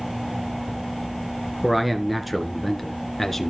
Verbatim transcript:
For I am naturally inventive, as you